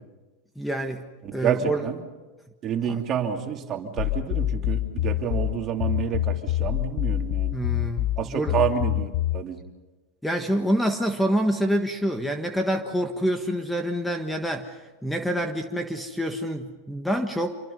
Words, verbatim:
Yani, eee, or Gerçekten elimde imkân olsa İstanbul'u terk ederim. Çünkü bir deprem olduğu zaman neyle karşılaşacağımı bilmiyorum yani. Hımm. Az çok Bur tahmin ediyorum sadece. Yani, şimdi onun aslında sormamın sebebi şu: Yani, ne kadar korkuyorsun üzerinden ya da ne kadar gitmek istiyorsundan çok